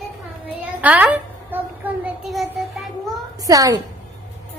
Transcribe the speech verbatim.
आ सांग